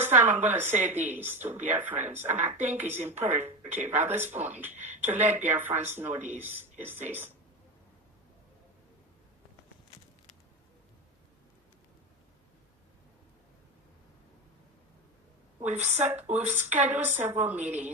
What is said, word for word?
time I'm going to say this to Biafrans, and I think it's imperative at this point to let Biafrans know this, is this. We've set, we've scheduled several meetings